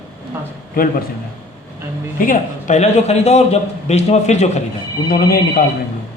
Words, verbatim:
Twelve percent है, ठीक है ना। पहला जो खरीदा और जब बेचने में फिर जो खरीदा, उन दोनों में निकाल रहे हैं हम लोग।